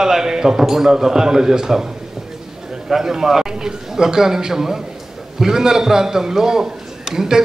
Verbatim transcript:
తప్పకుండా తప్పకుండా చేస్తాం. ఒక్క నిమిషం. పులివెందుల ప్రాంతంలో ఇంటర్